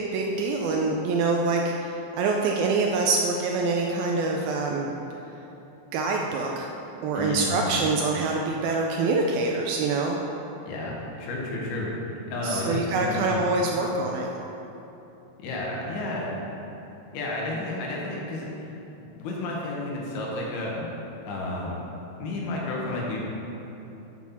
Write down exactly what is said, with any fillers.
big deal, and, you know, like, I don't think any of us were given any kind of um, guidebook or instructions on how to be better communicators, you know? Yeah, true, true, true. No, no, So you that's gotta kind of always work on it. yeah, yeah, yeah. I definitely, I definitely, because with my family itself, like, uh, um, me and my girlfriend, like, we